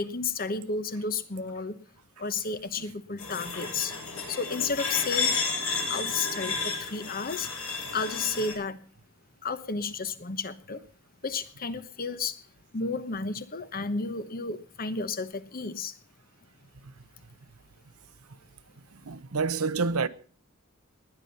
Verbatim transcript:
breaking study goals into small or say achievable targets. So instead of saying I'll study for three hours, I'll just say that I'll finish just one chapter, which kind of feels more manageable and you you find yourself at ease. That's such a practical